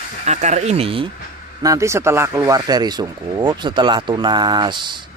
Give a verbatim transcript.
Akar ini nanti setelah keluar dari sungkup, setelah tunas